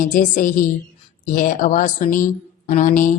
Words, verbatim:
जैसे ही यह आवाज़ सुनी उन्होंने